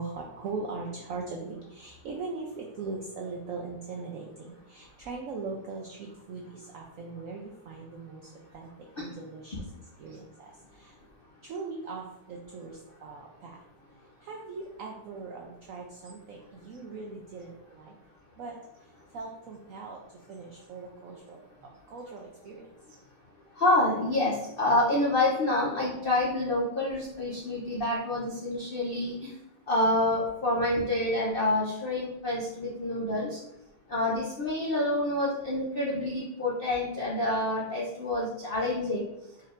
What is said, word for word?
wholeheartedly, even if it looks a little intimidating. Trying the local street food is often where you find the most authentic and delicious experiences, truly off the tourist uh, path. Have you ever um, tried something you really didn't like, but felt compelled to finish for the cultural, uh, cultural experience? Huh, yes. Uh, in Vietnam, I tried a local specialty that was essentially uh, fermented and uh, shrimp paste with noodles. Uh, the smell alone was incredibly potent and the taste was challenging.